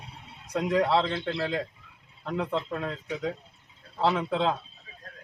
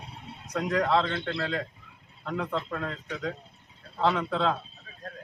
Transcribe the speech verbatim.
ಸಂಜೆ ಆರು ಗಂಟೆ ಮೇಲೆ ಅನ್ನ ತರ್ಪಣೆ ಇರ್ತದೆ. ಆನಂತರ